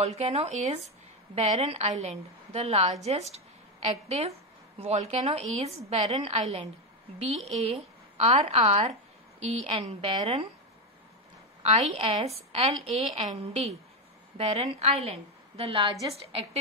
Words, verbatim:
volcano is Barren Island. The largest active volcano is Barren Island. B A R R E N, Barren. I S L A N D, Barren Island. The largest active